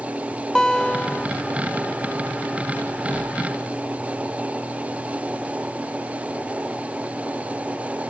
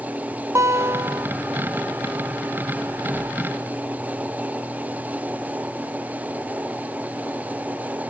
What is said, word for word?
(no speech)